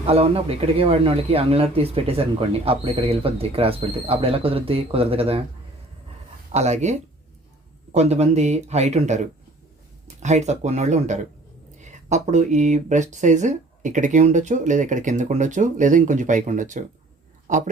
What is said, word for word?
అలా ఉన్నప్పుడు ఇక్కడికే వాడిన వాళ్ళకి అంగుళన్నర తీసి పెట్టేశారు అనుకోండి, అప్పుడు ఇక్కడికి వెళ్ళిపోద్ది క్రాస్ బెల్ట్. అప్పుడు ఎలా కుదురుద్ది? కుదరదు కదా. అలాగే కొంతమంది హైట్ ఉంటారు, హైట్ తక్కువ ఉన్నవాళ్ళు ఉంటారు. అప్పుడు ఈ బ్రెస్ట్ సైజు ఇక్కడికే ఉండొచ్చు, లేదా ఇక్కడ కిందకు ఉండొచ్చు, లేదా ఇంకొంచెం పైకి ఉండొచ్చు.